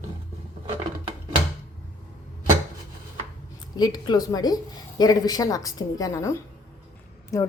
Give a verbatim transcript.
Lid close ಮಾಡಿ ಎರಡು whistle ಹಾಕ್ಸ್ತೀನಿ ಈಗ ನಾನು ನೋಡಿ.